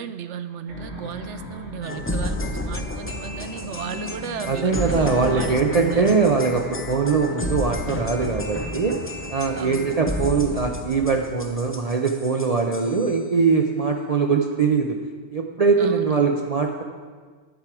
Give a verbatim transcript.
అండి వాళ్ళు మొన్న కాల్ చేస్తూ ఉండేవాళ్ళు. ఇప్పుడు వాళ్ళు స్మార్ట్ ఫోన్ ఇవ్వగానే ఇక వాళ్ళు కూడా అదే కదా, వాళ్ళకి ఏంటంటే వాళ్ళకి అప్పుడు ఫోన్లో ముందు వాడటం రాదు కాబట్టి ఏంటంటే ఆ ఫోన్ ఆ కీప్యాడ్ ఫోన్లో మా అయితే ఫోన్లు వాడేవాళ్ళు. ఈ స్మార్ట్ ఫోన్ల గురించి తెలియదు. ఎప్పుడైతే నేను వాళ్ళకి స్మార్ట్ ఫోన్